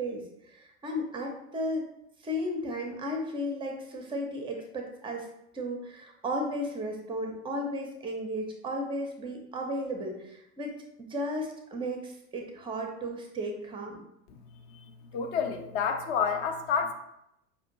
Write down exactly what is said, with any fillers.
face. And at the same time, I feel like society expects us to always respond, always engage, always be available, which just makes it hard to stay calm. Totally. That's why I start